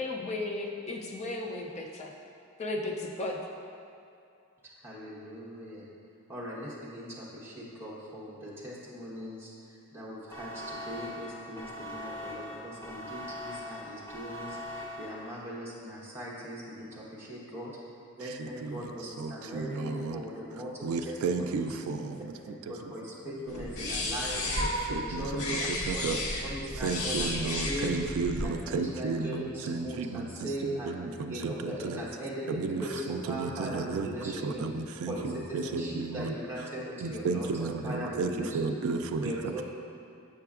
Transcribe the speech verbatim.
way, it's way, way better. Glory be to God. Hallelujah. Alright, let's begin to appreciate God for the testimonies that we've had today. Let's bless the name of the Lord because indeed these are His doings. They are marvelous in our sight. Let's begin to appreciate God. Let's thank God for Sister Mary for the multiple. We thank you for God for His faithfulness in our lives. Thank you, Lord. Thank you, Lord. Thank you, Lord. Thank you, Lord. Say and you know that it has ended in the place of our Father and the Son for the citizenship that you granted to your Lord and Father. Thank you for your beautiful